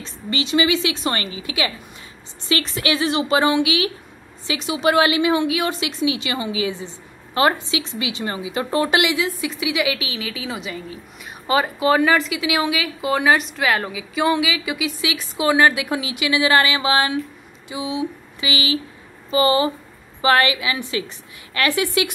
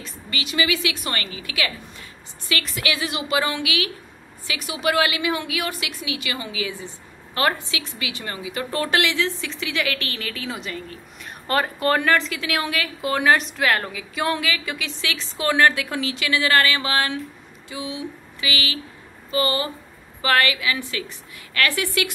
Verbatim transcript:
बीच में भी सिक्स होंगी, ठीक है। सिक्स एजेस ऊपर होंगी, सिक्स ऊपर वाली में होंगी और सिक्स नीचे होंगी एजेस, और सिक्स बीच में होंगी। तो टोटल एजेस सिक्स थ्री जा एटीन, एटीन हो जाएंगी। और कॉर्नर्स कितने होंगे? कॉर्नर्स ट्वेल्व होंगे। क्यों होंगे? क्योंकि सिक्स कॉर्नर देखो नीचे नजर आ रहे हैं, one two three four five and six, ऐसे सिक्स